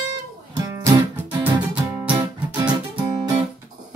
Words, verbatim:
(no speech)